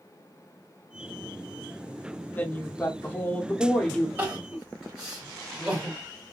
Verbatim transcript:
Then you've got the whole the boy do.